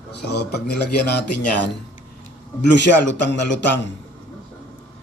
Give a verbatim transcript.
So, pag nilagyan natin yan, blue siya, lutang na lutang.